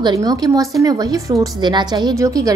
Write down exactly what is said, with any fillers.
गर्मियों के मौसम में वही फ्रूट्स देना चाहिए जो कि